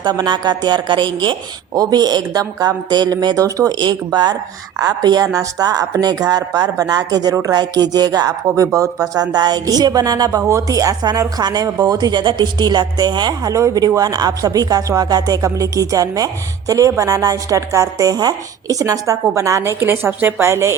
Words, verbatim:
बनाकर तैयार करेंगे, वो भी एकदम कम तेल में। दोस्तों एक बार आप यह नाश्ता अपने घर पर बना के ज़रूर ट्राई कीजिएगा, आपको भी बहुत पसंद आएगी। इसे बनाना बहुत ही आसान और खाने में बहुत ही ज़्यादा टेस्टी लगते हैं। हेलो एवरीवन, आप सभी का स्वागत है कमली किचन में। चलिए बनाना स्टार्ट करते हैं। इस नाश्ता को बनाने के लिए सबसे पहले